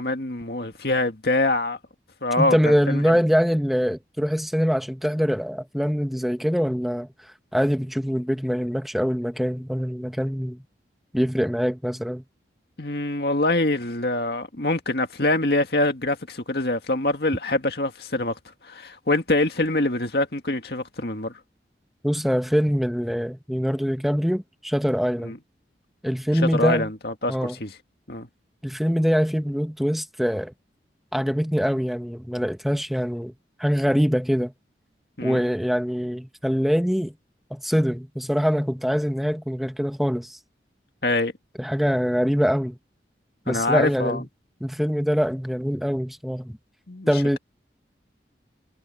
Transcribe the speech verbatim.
كمان م- فيها ابداع. فاه انت من كان فيلم النوع اللي حلو. يعني اللي تروح السينما عشان تحضر الافلام اللي زي كده، ولا عادي بتشوفه في البيت وما يهمكش اوي المكان، ولا المكان بيفرق معاك مثلا؟ مم، والله ال- ممكن افلام اللي هي فيها جرافيكس وكده زي افلام مارفل احب اشوفها في السينما اكتر. وانت ايه الفيلم اللي بالنسبه لك ممكن يتشاف اكتر من مره؟ بص، أنا فيلم ال- ليوناردو دي كابريو، شاتر ايلاند. الفيلم شاتر ده ايلاند بتاع اه سكورسيزي. اه. الفيلم ده يعني فيه بلوت تويست، آه، عجبتني قوي يعني، ما لقيتهاش يعني حاجة غريبة كده. مم. ويعني خلاني اتصدم بصراحة، انا كنت عايز النهاية تكون غير كده خالص. اي. حاجة غريبة قوي. انا بس لا عارف اه. يعني الفيلم ده لا، جميل قوي بصراحة. طب